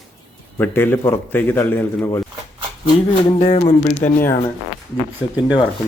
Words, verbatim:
വെട്ടുകല്ല് പുറത്തേക്ക് തള്ളി നിൽക്കുന്ന പോലെ. ഈ വീടിൻ്റെ മുൻപിൽ തന്നെയാണ് ജിപ്സത്തിൻ്റെ വർക്ക്